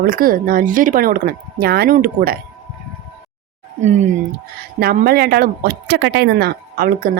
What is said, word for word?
അവൾക്ക് നല്ലൊരു പണി കൊടുക്കണം, ഞാനും ഉണ്ട് കൂടെ. നമ്മൾ രണ്ടാളും ഒറ്റക്കെട്ടായി നിന്നാ അവൾക്ക്